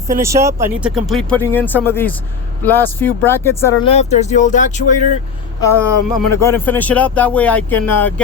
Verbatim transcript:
Finish up. I need to complete putting in some of these last few brackets that are left. There's the old actuator. Um, I'm gonna go ahead and finish it up. That way I can uh, get